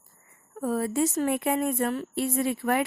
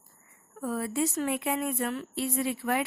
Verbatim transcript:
Uh, this mechanism is required